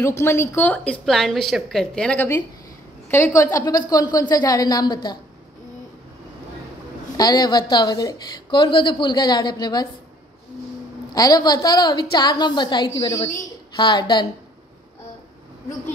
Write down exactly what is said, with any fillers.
रुकमनी को इस प्लांट में शिफ्ट करते हैं ना कबीर। कबीर कौन अपने पास कौन कौन सा झाड़ है, नाम बता। अरे बता बता कौन कौन से फूल का झाड़ है अपने पास। अरे बता रहा हूँ, अभी चार नाम बताई थी मैंने। हाँ डन।